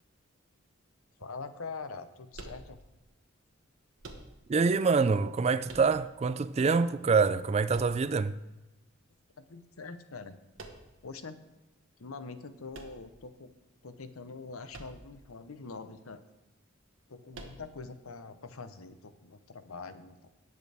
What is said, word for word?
Fala, cara, tudo certo? E aí, mano, como é que tu tá? Quanto tempo, cara? Como é que tá a tua vida? Tá tudo certo, cara. Poxa, ultimamente eu tô, tô, com- tô tentando achar alguns hobbies novos, cara. Tô com muita coisa pra, pra fazer, tô com muito trabalho.